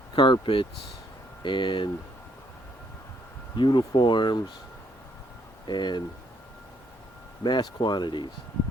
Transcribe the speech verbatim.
carpets and uniforms and mass quantities.